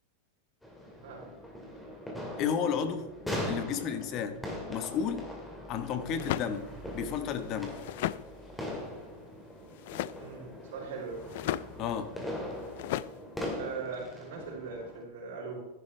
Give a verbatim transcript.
ايه هو العضو اللي في جسم الانسان مسؤول عن تنقية الدم، بيفلتر الدم؟ سؤال حلو. اه